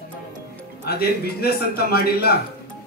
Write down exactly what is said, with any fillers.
ಅದೇನ್ ಬಿಸ್ನೆಸ್ ಅಂತ ಮಾಡಿಲ್ಲ,